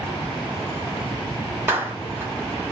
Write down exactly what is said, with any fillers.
(no speech)